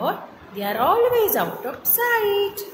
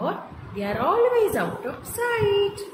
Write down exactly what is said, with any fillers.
or they are always out of sight.